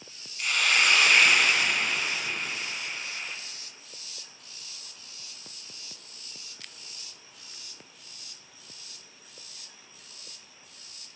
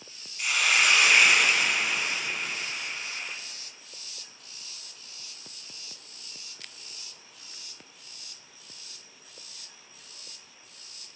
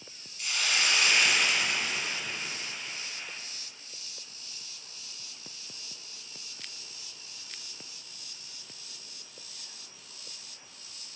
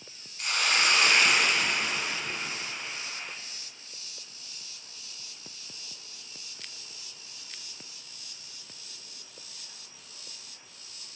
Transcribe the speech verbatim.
(no speech)